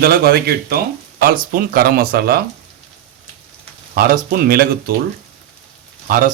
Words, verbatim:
இதெல்லாம் வதக்கி விட்டோம். கால் ஸ்பூன் கரம் மசாலா, அரை ஸ்பூன் மிளகுத்தூள், அரை